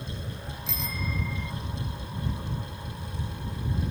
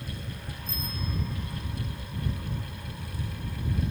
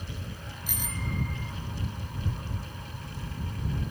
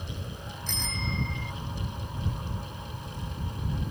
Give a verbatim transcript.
(no speech)